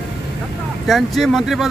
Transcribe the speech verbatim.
त्यांची मंत्रिपद